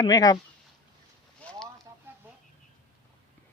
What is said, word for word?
ไหมครับ